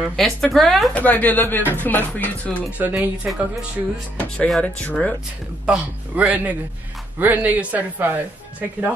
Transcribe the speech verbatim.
Instagram, it might be a little bit too much for YouTube. So then you take off your shoes, show y'all the drip. Boom. Real nigga. Real nigga certified. Take it off.